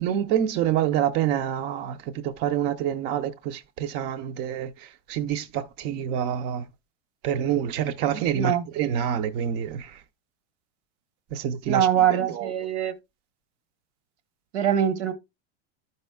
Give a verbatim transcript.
Non penso ne valga la pena, capito, fare una triennale così pesante, così disfattiva per nulla, cioè perché alla fine rimane No, triennale, quindi nel senso ti lascia no, un bel guarda, nome. se veramente no.